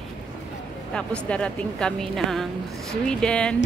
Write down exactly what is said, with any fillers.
Tapos darating kami ng Sweden.